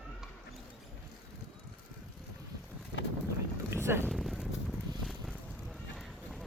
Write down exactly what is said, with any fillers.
Güzel.